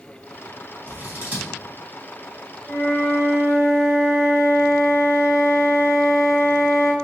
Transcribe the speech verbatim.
(no speech)